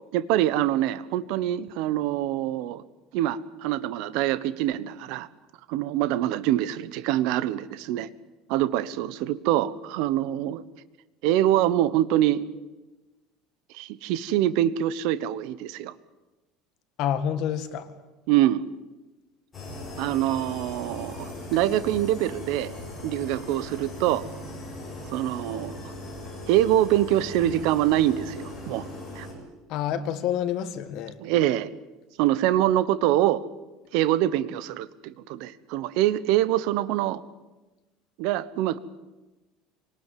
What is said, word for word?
やっぱりあのね、本当にあの今あなたまだ大学いちねんだからあのまだまだ準備する時間があるんでですね、アドバイスをすると、あの英語はもう本当に必死に勉強しといた方がいいですよ。あ、本当ですか。うん。あの大学院レベルで留学をすると、その英語を勉強してる時間はないんですよ。もう。ああ、やっぱそうなりますよね。ええ、その専門のことを英語で勉強するっていうことで、その英英語そのものがうまく